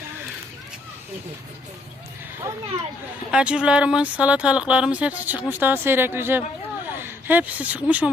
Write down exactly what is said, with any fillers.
Acurlarımız, salatalıklarımız hepsi çıkmış, daha seyreklice. Hepsi çıkmış.